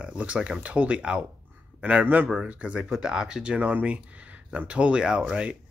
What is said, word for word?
It looks like I'm totally out. And I remember because they put the oxygen on me and I'm totally out, right?